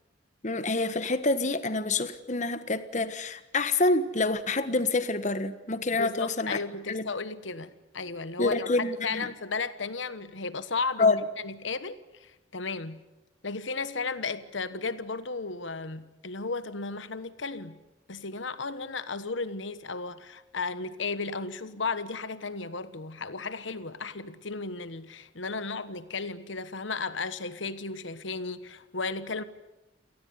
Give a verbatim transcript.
مم، هي في الحتة دي أنا بشوف إنها بجد أحسن لو حد مسافر بره ممكن أنا بالظبط، أتواصل معاه ايوه كنت لسه أتكلم. هقول لك كده، ايوه اللي هو لو حد لكن فعلا في بلد تانية م- هيبقى صعب ان اه احنا نتقابل. تمام. لكن في ناس فعلا بقت بجد برضو آم، اللي هو طب ما ما احنا بنتكلم بس يا جماعة، اه ان انا ازور الناس او آه، نتقابل او نشوف بعض، دي حاجة تانية برضو ح- وحاجة حلوة احلى بكتير من ال... ان انا نقعد نتكلم كده، فاهمة؟ ابقى شايفاكي وشايفاني ونتكلم.